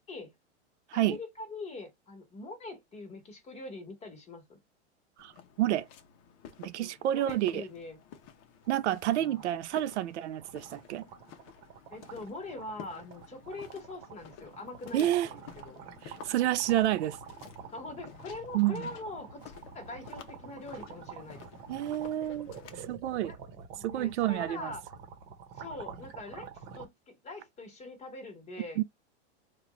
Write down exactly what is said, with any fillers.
アメリはい。カに、あの、モレっていうメキシコ料理見たりします？モレ。メキシコモレっていう料理。ね、なんかタレみたいな、サルサみたいなやつでしたっけ？えっと、モレは、あの、チョコレートソースなんですよ。甘くないやつえー、なんですけど。それは知らないです。あ、ほんとです。これも、これはうん。もう、こっちが代表的な料理かもしれないです。えー、すごい。すごいで、これ興味ありまは、す。そう、なんかライスとつけ、ライスと一緒に食べるんで、